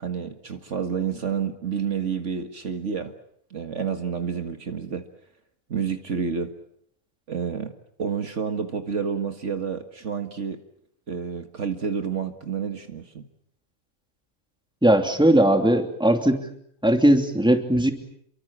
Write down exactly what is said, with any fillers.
Hani çok fazla insanın bilmediği bir şeydi ya. e, En azından bizim ülkemizde. Müzik türüydü. E, Onun şu anda popüler olması ya da şu anki e, kalite durumu hakkında ne düşünüyorsun? Ya şöyle abi artık herkes rap müzik